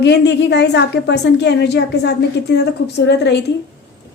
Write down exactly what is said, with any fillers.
Again देखिए guys, आपके person की एनर्जी आपके साथ में कितनी ज़्यादा खूबसूरत रही थी।